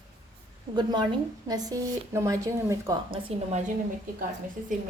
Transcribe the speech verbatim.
Good morning. Ngasi nomaijing numit ko. Ngasi nomaijing numit ki card message si